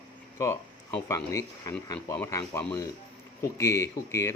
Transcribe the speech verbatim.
ก็เอาฝั่งนี้หันหันขวามาทางขวามือคู่เกคู่เก